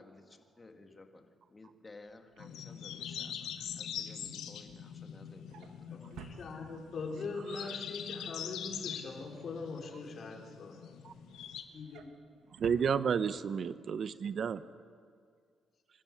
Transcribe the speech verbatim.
abilitazione di gioco, ecco. L'idea è che siamo da dove siamo, anche gli amici poi نقش نداریم تو بازی خیلی خوب. تازه بحثی که همه دوستش دارم، من خودم عاشق شهرستانم. خیلی هم بعدشون میاد داداش دیدم